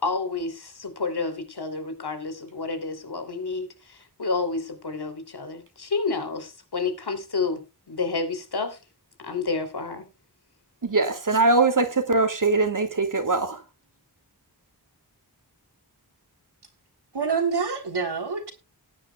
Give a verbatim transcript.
always supportive of each other, regardless of what it is, what we need. We always supportive of each other. She knows when it comes to the heavy stuff, I'm there for her. Yes, and I always like to throw shade and they take it well. And on that note,